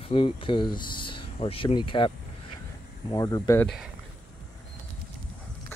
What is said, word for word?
flute because, or chimney cap mortar bed.